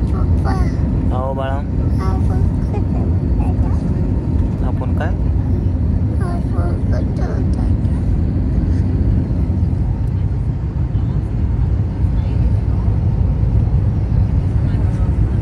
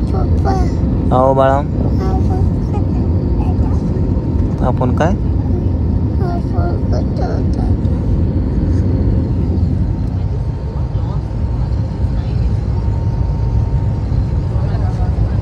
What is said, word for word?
पप्पा आओ बाळा आपण काय